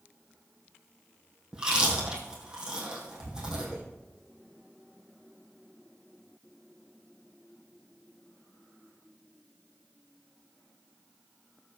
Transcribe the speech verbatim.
(no speech)